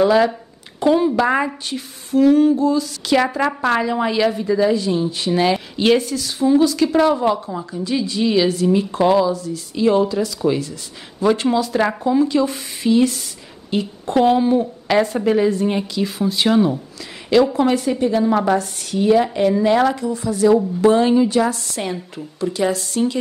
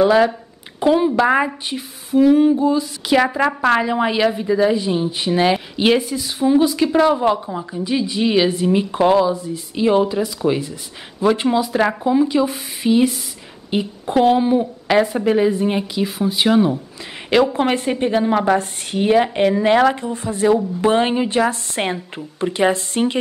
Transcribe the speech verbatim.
ela combate fungos que atrapalham aí a vida da gente, né? E esses fungos que provocam a candidíase, micoses e outras coisas. Vou te mostrar como que eu fiz e como essa belezinha aqui funcionou. Eu comecei pegando uma bacia, é nela que eu vou fazer o banho de assento, porque é assim que